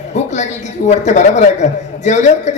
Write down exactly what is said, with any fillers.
भूक लागली की तू वाटते, बरोबर आहे का? जेवल्यावर कधी